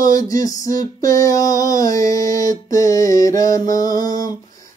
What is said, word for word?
जिस पे आए तेरा नाम,